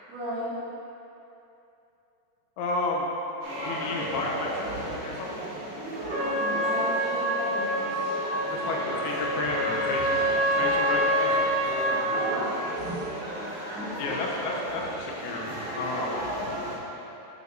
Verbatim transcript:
Right. Um, do you need a biometrics or something? Just like your fingerprint or your face facial recognition? Yeah, that's that's that's for security. Um